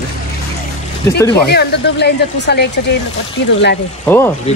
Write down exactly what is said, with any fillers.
त्यस्तै भयो। अनि त दुब्लाइन्छ तुसाले एकचोटि कति दुब्ला थिए हो।